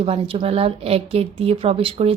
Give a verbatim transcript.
বাণিজ্য মেলার এক গেট দিয়ে প্রবেশ করে